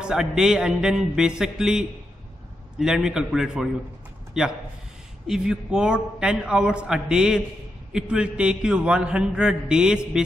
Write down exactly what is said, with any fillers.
a day, and then basically let me calculate for you. Yeah, if you code ten hours a day, it will take you one hundred days